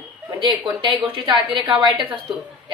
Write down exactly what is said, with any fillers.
म्हणजे कोणत्याही गोष्टीचा अतिरेक हा वाईटच असतो.